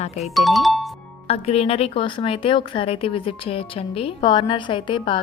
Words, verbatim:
నాకైతేనే ఆ గ్రీనరీ కోసం అయితే ఒకసారి అయితే విజిట్ చేయొచ్చండి. ఫారినర్స్ అయితే బాగా